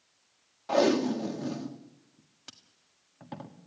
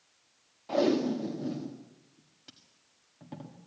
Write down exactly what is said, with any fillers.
(no speech)